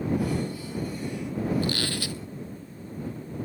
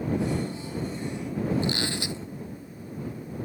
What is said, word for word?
(no speech)